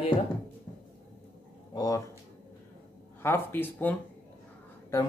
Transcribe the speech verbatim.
और half tea spoon